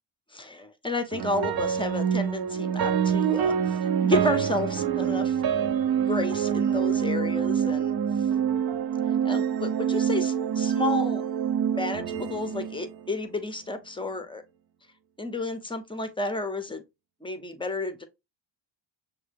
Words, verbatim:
And I think all of us have a tendency not to, uh, give ourselves enough grace in those areas, and uh, w would you say s small manageable goals, like it itty bitty steps or in doing something like that, or was it maybe better to